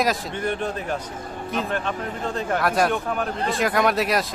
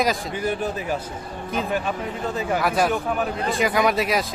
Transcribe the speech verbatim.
Video দেখে আসে, আপনার ভিডিও দেখে, কৃষি ও খামার ভিডিও, কৃষি ও খামার দেখে আসে।